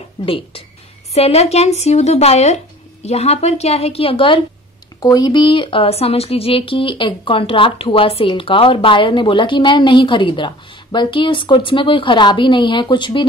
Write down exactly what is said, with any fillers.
Date. Seller can sue the buyer, यहाँ पर क्या है कि अगर कोई भी आ, समझ लीजिए कि कॉन्ट्रैक्ट हुआ सेल का और बायर ने बोला कि मैं नहीं खरीद रहा, बल्कि उस गुड्स में कोई खराबी नहीं है, कुछ भी